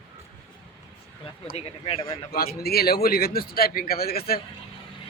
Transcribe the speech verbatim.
क्लासमध्ये मॅडमांना क्लासमध्ये गेल्यावर बोलीगत नुसतं टायपिंग करायचं कसं